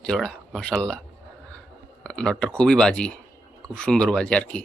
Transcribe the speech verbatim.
জোড়া মাশাআল্লাহ। নটটা খুবই বাজি, খুব সুন্দর বাজি আর কি।